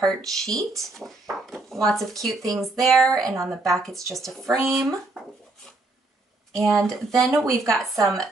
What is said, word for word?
art sheet. Lots of cute things there, and on the back it's just a frame. And then we've got some